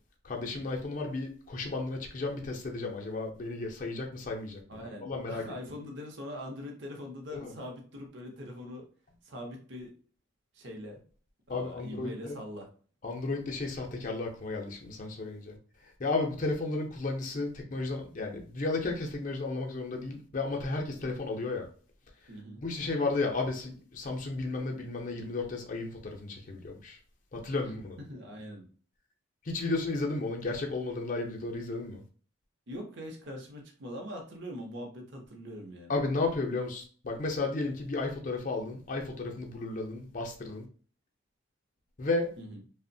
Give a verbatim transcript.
Kardeşimin iPhone'u var, bir koşu bandına çıkacağım, bir test edeceğim. Acaba beni sayacak mı saymayacak mı? Aynen. Valla merak ettim. iPhone'da dene, sonra Android telefonda Değil da mi? sabit durup böyle telefonu sabit bir şeyle, Abi aa, ivmeyle Android'de salla. Android'de şey sahtekarlığı aklıma geldi şimdi sen söyleyince. Ya abi bu telefonların kullanıcısı teknolojiden, yani dünyadaki herkes teknolojiden anlamak zorunda değil ve ama herkes telefon alıyor ya. Hı hı. Bu işte şey vardı ya abi, Samsung bilmem ne bilmem ne yirmi dört S ayın fotoğrafını çekebiliyormuş. Hatırlıyor musun bunu? Aynen. Hiç videosunu izledin mi? Onun gerçek olmadığını dair videoları izledin mi? Yok ya, hiç karşıma çıkmadı ama hatırlıyorum, o muhabbeti hatırlıyorum yani. Abi ne yapıyor biliyor musun? Bak mesela diyelim ki bir ay fotoğrafı aldın. Ay fotoğrafını blurladın, bastırdın. Ve Hı hı.